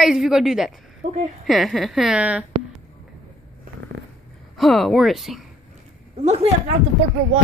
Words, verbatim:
Guys, if you go do that. Okay. Huh, where is he? Luckily, I found the purple one.